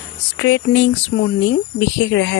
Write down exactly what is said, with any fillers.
straightening smoothing বিশেষ ৰেহাই